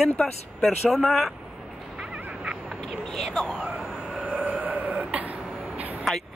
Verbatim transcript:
quinientas personas. ¡Qué miedo! Ay,